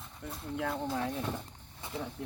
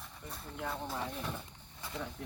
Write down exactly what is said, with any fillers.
เป็นยาวประมาณนี้ก็ได้